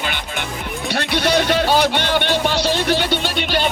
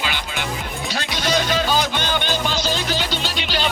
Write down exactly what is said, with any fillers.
Thank you sir. और मैं आपको पास ही दूंगा कि